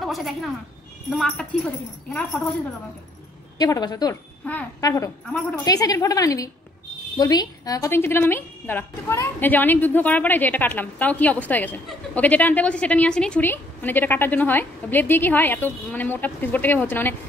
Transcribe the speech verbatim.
বসে দেখি না না কিন্তু মাছটা ঠিক হচ্ছে কিনা এখানে ফটো বসে দিতে আমাকে কে ফটো বসাবে তোর হ্যাঁ কার ফটো আমার ফটো সেই সাইজের ফটো বানা নিবি বলবি কত ইঞ্চি দিলাম আমি দাঁড়া এই যে অনেক যুদ্ধ করার পরে যে এটা কাটলাম তাও কি অবস্থা হয়ে গেছে ওকে যেটা আনতে বলছি সেটা নিয়ে আসিনি ছুরি মানে যেটা কাটার জন্য হয় ব্লেড দিয়ে কি হয় এত মানে মোটা পিস বোর্ডটাকে হচ্ছে না মানে